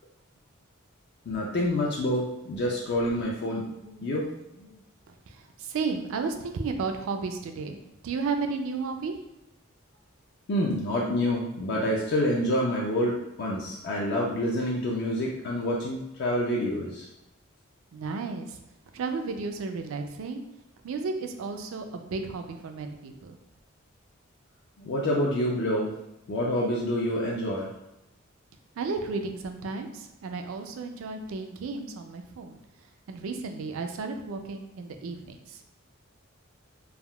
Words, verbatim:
Nothing much about just scrolling my phone. You? Same, I was thinking about hobbies today. Do you have any new hobby? Hmm, not new, but I still enjoy my old ones. I love listening to music and watching travel videos. Nice. Travel videos are relaxing. Music is also a big hobby for many people. What about you, bro? What hobbies do you enjoy? I like reading sometimes, and I also enjoy playing games on my phone. And recently, I started walking in the evenings.